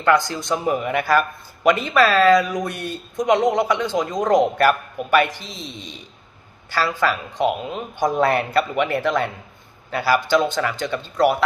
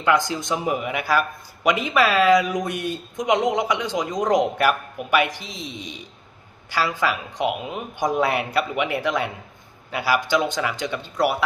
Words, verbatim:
บราซิลเสมอนะครับวันนี้มาลุยฟุตบอลโลกรอบคัดเลือกโซนยุโรปครับผมไปที่ทางฝั่งของฮอลแลนด์ครับหรือว่าเนเธอร์แลนด์นะครับจะลงสนามเจอกับยิบรอ